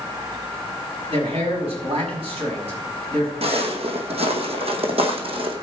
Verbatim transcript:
Their hair was black and straight. Their